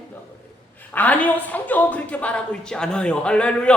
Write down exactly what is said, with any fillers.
아니요, 성경은 그렇게 말하고 있지 않아요. 할렐루야.